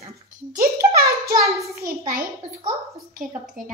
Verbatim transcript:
जिसके पास जो हमसे स्लिप आई उसको उसके कपड़े